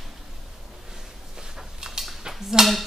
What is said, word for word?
Zaleć